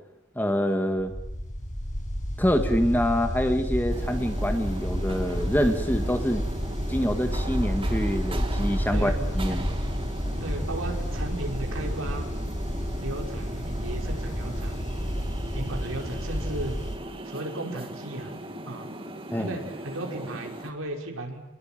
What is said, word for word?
呃客群啊，还有一些产品管理有个认识，都是经由这七年去累积相关经验。对，包括产品的开发流程以及生产流程、品管的流程，甚至所谓的工程机啊，啊，因为很多品牌它会去蛮